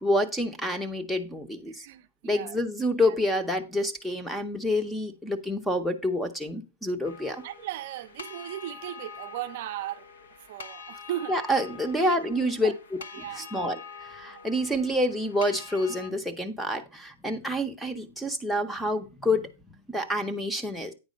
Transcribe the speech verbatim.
watching animated movies. Like Yeah. Z- Zootopia that just came. I'm really looking forward to watching Zootopia. And uh, this movie is little bit uh, one hour for Yeah, uh, th- they are usually yeah. small. Recently, I rewatched Frozen, the second part, and I, I just love how good the animation is.